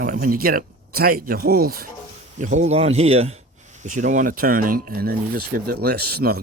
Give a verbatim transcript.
When you get it tight, you hold, you hold on here because you don't want it turning, and then you just give it less snug.